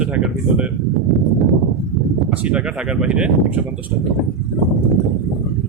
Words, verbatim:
ঢাকার ভিতরে আশি টাকা, ঢাকার বাইরে একশো পঞ্চাশ টাকা।